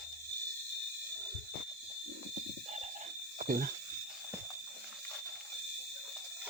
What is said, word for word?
Okay na.